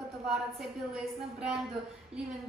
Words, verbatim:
Товару це білизна бренду Living